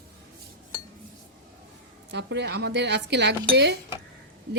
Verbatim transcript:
তারপরে আমাদের আজকে লাগবে